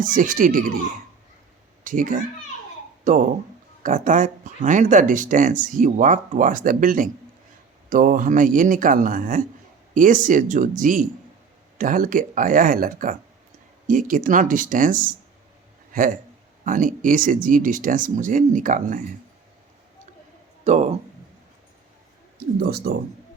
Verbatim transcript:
Sixty degree है, ठीक है। तो कहता है find the distance he walk towards the building. तो हमें ये निकालना है ए से जो जी टहल के आया है लड़का, ये कितना डिस्टेंस है, यानी ए से जी डिस्टेंस मुझे निकालना है। तो दोस्तों